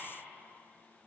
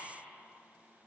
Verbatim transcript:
(no speech)